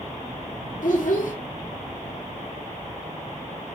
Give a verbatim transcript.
Mm-hmm.